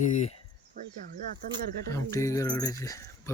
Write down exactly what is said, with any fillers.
आमटी गरगड्याची